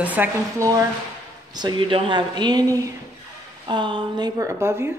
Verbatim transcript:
The second floor, so you don't have any um, neighbor above you.